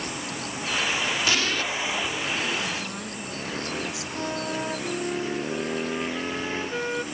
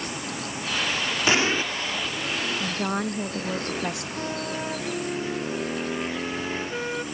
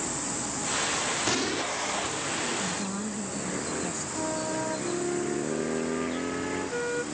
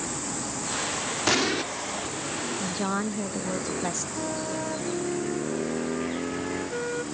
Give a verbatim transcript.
John Henry was present.